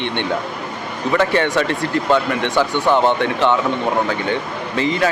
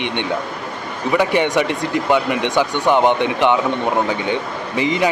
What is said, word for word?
ചെയ്യുന്നില്ല. ഇവിടെ K S R T C department success ആവാത്തതിന് കാരണം എന്ന് പറഞ്ഞിട്ടുണ്ടെങ്കിൽ മെയിനായിട്ട്